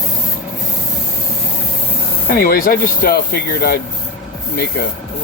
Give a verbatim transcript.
Anyways, I just uh, figured I'd make a, a